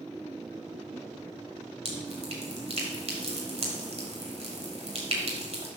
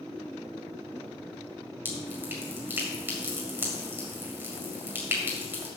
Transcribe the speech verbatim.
(no speech)